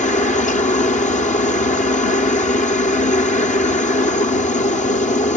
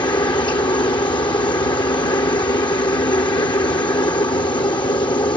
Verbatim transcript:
(no speech)